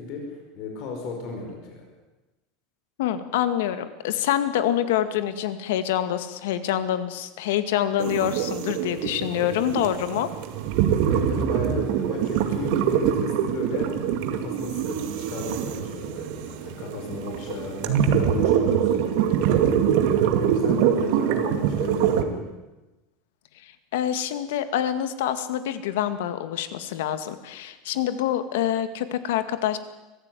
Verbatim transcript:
bir e, kaos ortamı yaratıyor. Hımm, anlıyorum. E, sen de onu gördüğün için heyecanlas heyecanlanıs heyecanlanıyorsundur diye düşünüyorum. Doğru mu? Evet, aynen. Vakit tüm sesli böyle kafasını sıkı tutup çıkarmaya çalışıyor böyle. Kafasından aşağıya Eee, şimdi aranızda aslında bir güven bağı oluşması lazım. Şimdi bu, eee, köpek arkadaş